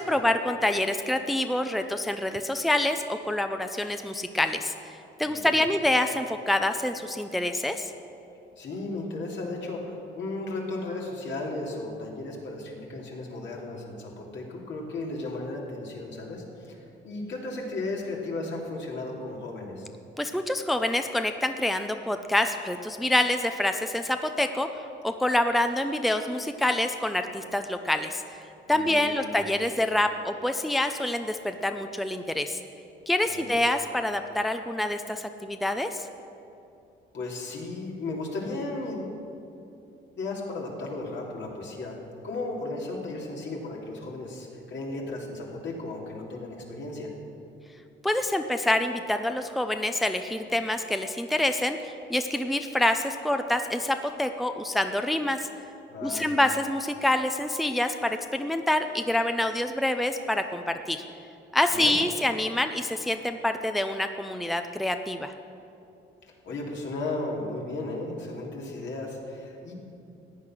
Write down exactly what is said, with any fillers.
probar con talleres creativos, retos en redes sociales o colaboraciones musicales. ¿Te gustarían ideas enfocadas en sus intereses? Sí, me interesa, de hecho, un reto en redes sociales o talleres para escribir canciones modernas en zapoteco, creo que les llamaría la atención, ¿sabes? ¿Y qué otras actividades creativas han funcionado con jóvenes? Pues muchos jóvenes conectan creando podcasts, retos virales de frases en zapoteco o colaborando en videos musicales con artistas locales. También los Mm, talleres de rap o poesía suelen despertar mucho el interés. ¿Quieres ideas para adaptar alguna de estas actividades? Pues sí, me gustaría ideas para adaptarlo al rap o la poesía. ¿Cómo organizar un taller sencillo para que los jóvenes creen letras en zapoteco, aunque no tengan experiencia? Puedes empezar invitando a los jóvenes a elegir temas que les interesen y escribir frases cortas en zapoteco usando rimas. Usen Ah, bases musicales sencillas para experimentar y graben audios breves para compartir. Así se mm. animan y se sienten parte de una comunidad creativa. Oye, pues suena muy bien, ¿eh? Excelentes ideas.